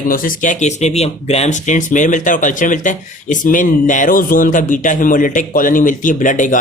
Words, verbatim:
Diagnosis क्या है कि इसमें भी ग्राम स्टेन स्मेयर मिलता है और कल्चर मिलता है। इसमें नैरो जोन का बीटा हेमोलिटिक कॉलोनी मिलती है ब्लड एगार